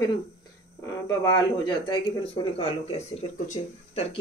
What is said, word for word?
फिर बवाल हो जाता है कि फिर उसको निकालो कैसे, फिर कुछ तरकीब